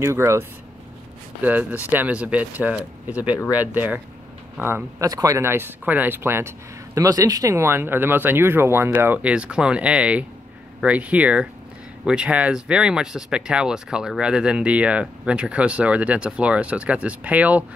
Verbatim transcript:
new growth. The the stem is a bit uh, is a bit red there. Um, that's quite a nice quite a nice plant. The most interesting one, or the most unusual one though, is clone A, right here, which has very much the spectabilis color rather than the uh, ventricosa or the densiflora. So it's got this pale